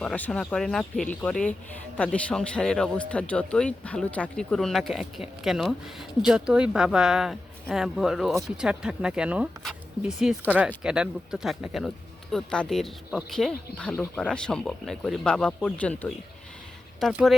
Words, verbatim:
পড়াশোনা করে না, ফেল করে, তাদের সংসারের অবস্থা যতই ভালো চাকরি করুন না কেন, যতই বাবা বড় অফিসার থাক না কেন, বিসিএস করা ক্যাডারভুক্ত থাক না কেন, তাদের পক্ষে ভালো করা সম্ভব নয় করে বাবা পর্যন্তই। তারপরে